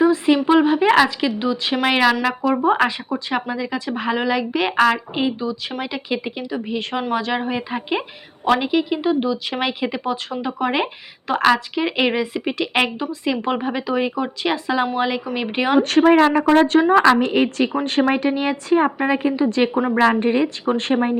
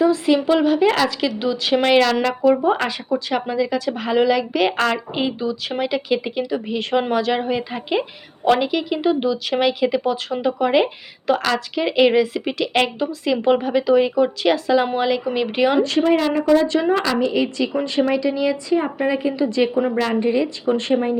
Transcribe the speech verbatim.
একদম সিম্পলভাবে আজকে দুধ সেমাই রান্না করব। আশা করছি আপনাদের কাছে ভালো লাগবে। আর এই দুধ সেমাইটা খেতে কিন্তু ভীষণ মজার হয়ে থাকে। অনেকেই কিন্তু দুধ সেমাই খেতে পছন্দ করে। তো আজকের এই রেসিপিটি একদম সিম্পলভাবে তৈরি করছি। আসসালামু আলাইকুম এভরিওয়ান। দুধ সেমাই রান্না করার জন্য আমি এই চিকন সেমাইটা নিয়েছি। আপনারা কিন্তু যে কোনো ব্র্যান্ডেরই চিকন সেমাই